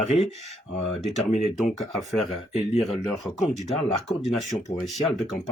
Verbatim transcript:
Euh, déterminés donc à faire élire leur candidat, la coordination provinciale de campagne